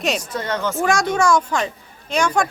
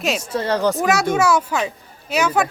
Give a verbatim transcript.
উড়াধুরা offer. এই offer